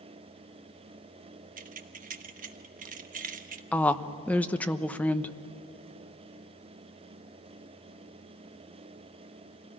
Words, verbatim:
Ah, there's the trouble, friend.